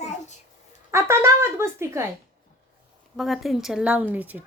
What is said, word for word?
आता लावत बसती काय बघा त्यांच्या लावणीची